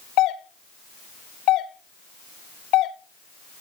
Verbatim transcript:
(no speech)